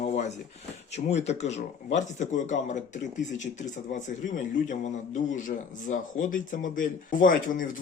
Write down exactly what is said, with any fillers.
на увазі. Чому я так кажу? Вартість такої камери три тисячі триста двадцять гривень, людям вона дуже заходить, ця модель. Бувають вони в